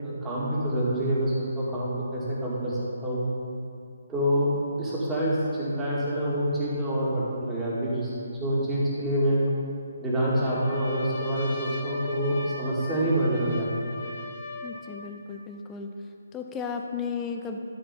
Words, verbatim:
काम भी तो ज़रूरी है, मैं सोचता हूँ काम को कैसे कम कर सकता हूँ। तो ये सब सारी चिंताएँ से ना वो चीज़ ना और बढ़ने लग जाती है, जिस जो चीज़ के लिए मैं निदान चाहता हूँ, अगर उसके बारे में सोचता हूँ तो वो समस्या ही बढ़ने लग जाती है। जी, बिल्कुल, बिल्कुल। तो क्या आपने कब